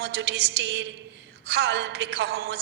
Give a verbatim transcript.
যুধিষ্ঠির, খাল বৃক্ষ